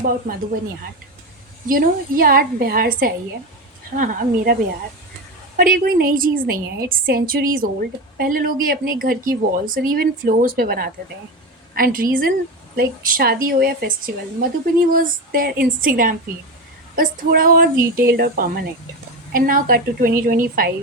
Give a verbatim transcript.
About Madhubani art. You know ये art Bihar से आई है। हाँ हाँ, मेरा बिहार। और ये कोई नई चीज़ नहीं है, इट्स सेंचुरीज ओल्ड। पहले लोग ये अपने घर की वॉल्स और इवन फ्लोर्स पे बनाते थे। एंड रीज़न, लाइक शादी हो या festival, Madhubani was there Instagram feed, बस थोड़ा और डिटेल्ड और permanent. And now cut to twenty twenty five